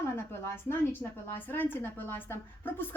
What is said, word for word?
напилась, на ніч напилась, вранці напилась, там пропускала.